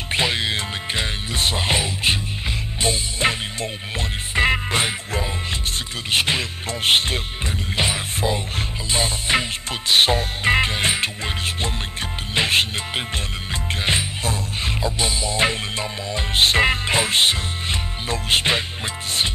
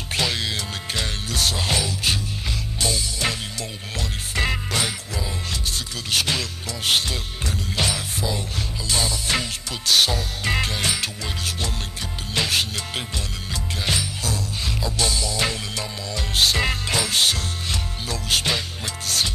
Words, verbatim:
playing the game, this'll hold you. More money, more money for the bankroll. Stick to the script, don't slip in the nine fold. A lot of fools put salt in the game to where these women get the notion that they running the game. Huh? I run my own and I'm my own self person. No respect, make the